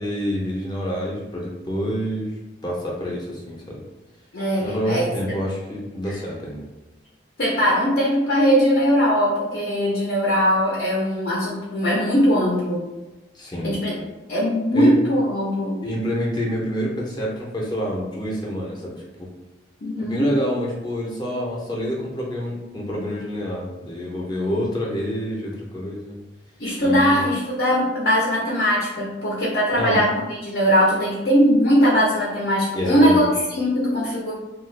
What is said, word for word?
e na horário pra depois passar pra isso, assim, sabe? Mas ao mesmo Aí tempo eu acho que dá certo ainda. separa um tempo para rede neural, porque rede neural é um assunto é muito amplo. É, Sim. tipo, é Eu muito amplo. implementei meu primeiro Perceptron foi, sei lá, duas semanas, sabe? Tipo, é bem Uhum. legal, mas, pô, ele só, só lida com problema, com problema linear. Daí eu vou ver outra rede, outra coisa. Estudar, E. estudar base matemática, porque para trabalhar Aham. com rede neural tu tem que ter muita base matemática. Um Exatamente. negocinho que tu configura